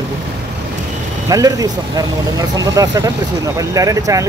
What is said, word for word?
നല്ലൊരു ദിവസം നേർന്നുകൊണ്ട് നിങ്ങൾ സ്വന്തം ദാസേട്ടൻ തൃശ്ശൂരിൽ നിന്ന്. അപ്പോൾ എല്ലാവരും എൻ്റെ ചാനൽ